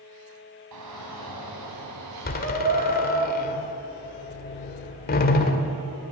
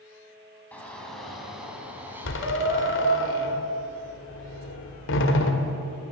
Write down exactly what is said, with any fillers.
(no speech)